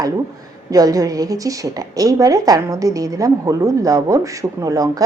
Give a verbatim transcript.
আলু জল ঝরিয়ে রেখেছি সেটা। এইবারে তার মধ্যে দিয়ে দিলাম হলুদ, লবণ, শুকনো লঙ্কা,